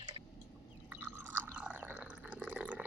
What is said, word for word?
(no speech)